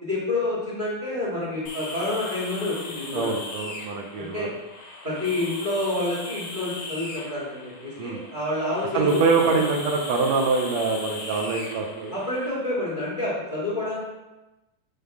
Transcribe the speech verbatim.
ఇదెప్పుడో వచ్చిందంటే మనకి క కరోనా టైంలోనే వచ్చింది ఈ అవును. ప్రాజెక్ట్. అవును. మనకి అంటే వ ప్రతి ఇంట్లో వాళ్ళకి ఇంట్లో నుంచి చదువు చెప్పడానికని జెప్పేసి హ్మ్. వాళ్ళ అసలు ఆలోచనలు ఉపయోగపడిందంటారా కరోనాలో ఇలా మనకి ఆన్‌లైన్ క్లాసులు? అప్పుడంటే ఉపయోగపడింది. అంటే అప్పుడు చదువుకోవడానికి